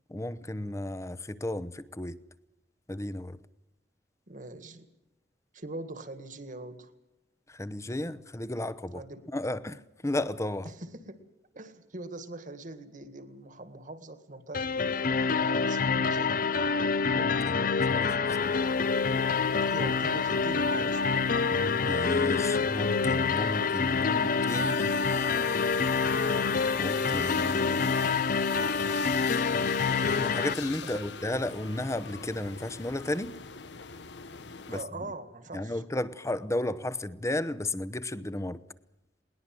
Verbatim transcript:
وممكن آه، خيطان في الكويت، مدينة برضه. ماشي. في برضه خليجية برضه. خليجية، خليج العقبة. عندي لا طبعا. في منطقة اسمها خليجية، دي, دي, دي مح- محافظة في منطقة في اسمها خليجية. ممكن، مش عارفها بصراحة. فيها بتاخد تلتين الجيش. ماشي، ممكن ممكن ممكن ممكن الحاجات اللي انت قلتها لا قلناها قبل كده، ما ينفعش نقولها تاني. اه بس اه ما يعني انا ينفعش. قلت لك بحر... دولة بحرف الدال، بس ما تجيبش الدنمارك.